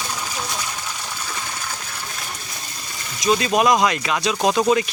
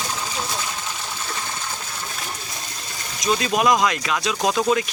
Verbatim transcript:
যদি বলা হয় গাজর কত করে